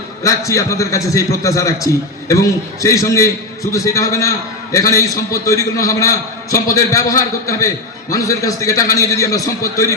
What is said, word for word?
রাখছি, আপনাদের কাছে সেই প্রত্যাশা রাখছি। এবং সেই সঙ্গে শুধু সেটা হবে না, এখানে এই সম্পদ তৈরি করানো হবে না, সম্পদের ব্যবহার করতে হবে। মানুষের কাছ থেকে টাকা নিয়ে যদি আমরা সম্পদ তৈরি